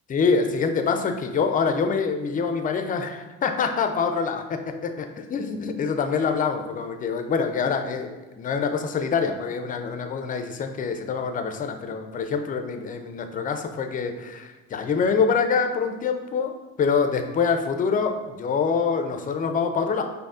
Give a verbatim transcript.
Sí, el siguiente paso es que yo, ahora yo me, me llevo a mi pareja para otro lado. Eso también lo hablamos, como que, bueno, que ahora eh, no es una cosa solitaria, porque es una, una, una decisión que se toma con otra persona, pero por ejemplo, en, en nuestro caso fue que ya yo me vengo para acá por un tiempo, pero después al futuro yo, nosotros nos vamos para otro lado.